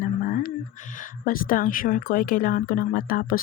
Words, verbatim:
naman. Basta ang sure ko ay kailangan ko nang matapos